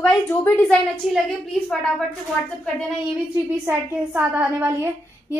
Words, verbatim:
Guys जो भी design अच्छी लगे प्लीज फटाफट से व्हाट्सएप कर देना। ये भी थ्री पीस सेट के साथ आने वाली है। ये